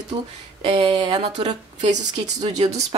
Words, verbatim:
É, a Natura fez os kits do Dia dos Pais.